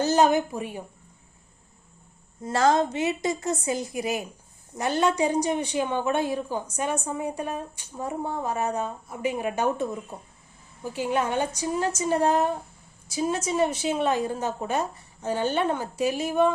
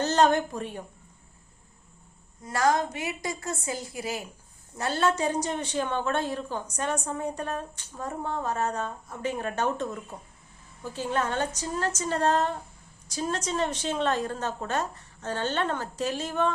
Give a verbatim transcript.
நல்லாவே புரியும். நான் வீட்டுக்கு செல்கிறேன் நல்லா தெரிஞ்ச விஷயமா கூட இருக்கும். சில சமயத்தில் வருமா வராதா அப்படிங்கிற டவுட்டு இருக்கும். ஓகேங்களா? அதனால் சின்ன சின்னதாக சின்ன சின்ன விஷயங்களாக இருந்தால் கூட அது நல்லா நம்ம தெளிவாக